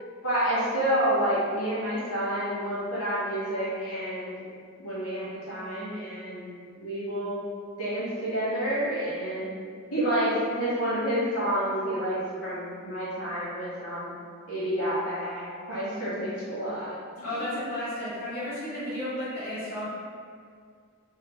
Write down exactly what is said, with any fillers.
But I still like, me and my son will put on music and when we have the time, and we will dance together, and he likes his one of his songs he likes from my time was, um, "Baby Got Back" by Sir Mix-a-Lot. Oh, that's a classic. Have you ever seen the video of, like, the A S L?